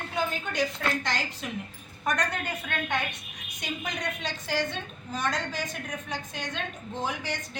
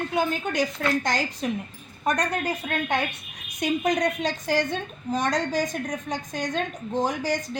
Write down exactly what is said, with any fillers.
ఇంట్లో మీకు different types ఉన్నాయి. What are the different types? Simple reflex agent, model based reflex agent, goal based